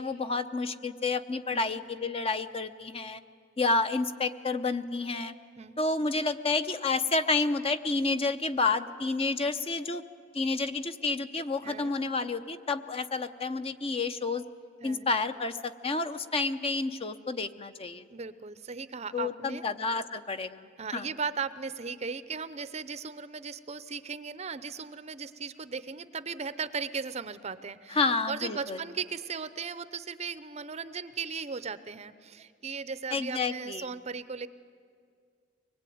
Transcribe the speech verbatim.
वो बहुत मुश्किल से अपनी पढ़ाई के लिए लड़ाई करती हैं या इंस्पेक्टर बनती हैं। हुँ। तो मुझे लगता है कि ऐसा टाइम होता है टीनेजर के बाद, टीनेजर से जो टीनेजर की जो स्टेज होती है वो खत्म हुँ, होने वाली होती है, तब ऐसा लगता है मुझे कि ये शोज़ हुँ। इंस्पायर कर सकते हैं और उस टाइम पे इन शोज़ को देखना चाहिए। बिल्कुल, सही कहा तो तब आपने। ज़्यादा असर पड़ेगा। हाँ, ये हाँ। बात आपने सही कही कि हम जैसे जिस उम्र में जिसको सीखेंगे ना, जिस उम्र में जिस चीज़ को देखेंगे तभी बेहतर तरीके से समझ पाते हैं। हाँ, और जो बचपन बिल्कुल। के किस्से होते हैं वो तो सिर्फ़ एक मनोरंजन के लिए ही हो जाते हैं, कि ये जैसे अभी आपने एग्ज़ैक्टली। सोनपरी को ले